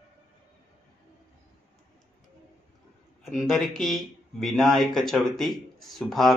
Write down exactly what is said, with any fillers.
అందరికీ వినాయక చవితి శుభా